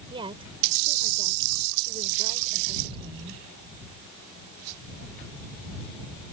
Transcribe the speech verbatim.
Yet, to her guests, she was bright and entertaining.